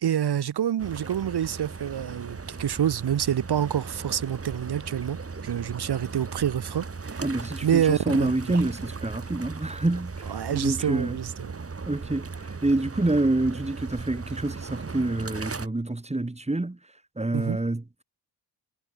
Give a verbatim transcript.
Et heu, j'ai quand même j'ai quand même réussi à faire, heu, quelque chose, même si elle est pas encore forcément terminée actuellement. Je je me suis arrêté au pré-refrain. Ah bah, si tu fais une Mais heu chanson en un week-end, c'est super rapide, hein. Ouais, Donc justement, heu, justement. OK. Et du coup, là, heu, tu dis que tu as fait quelque chose qui sortait, heu, de de ton style habituel. Mmh mh. Heu